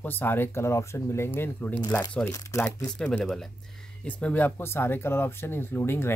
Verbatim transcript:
आपको सारे colour option मिलेंगे इंक्लूडिंग ब्लैक, सॉरी ब्लैक भी इसमें अवेलेबल है। इसमें भी आपको सारे कलर ऑप्शन इंक्लूडिंग